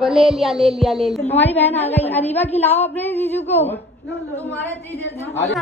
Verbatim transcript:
ले लिया ले लिया ले लिया। हमारी बहन आ गई। अरीबा खिलाओ अपने जीजू को। तुम्हारे